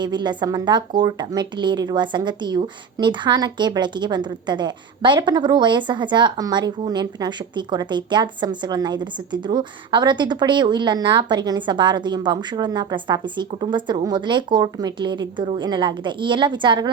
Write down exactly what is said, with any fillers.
ವಿಲ್ಲ ಸಂಬಂಧ ಕೋರ್ಟ್ ಮೆಟ್ಟಿಲೇರಿರುವ ಸಂಗತಿಯು ನಿಧಾನಕ್ಕೆ ಬೆಳಕಿಗೆ ಬಂದಿರುತ್ತದೆ. ಭೈರಪ್ಪನವರು ವಯೋಸಹಜ ಮರಿವು, ನೆನಪಿನ ಶಕ್ತಿ ಕೊರತೆ ಇತ್ಯಾದಿ ಸಮಸ್ಯೆಗಳನ್ನು ಎದುರಿಸುತ್ತಿದ್ದರು. ಅವರ ತಿದ್ದುಪಡಿ ವಿಲ್ಲನ್ನು ಪರಿಗಣಿಸಬಾರದು ಎಂಬ ಅಂಶಗಳನ್ನು ಪ್ರಸ್ತಾಪಿಸಿ ಕುಟುಂಬಸ್ಥರು ಮೊದಲೇ ಕೋರ್ಟ್ ಮೆಟ್ಟಿಲೇರಿದ್ದರು ಎನ್ನಲಾಗಿದೆ. ಈ ಎಲ್ಲ ವಿಚಾರಗಳನ್ನು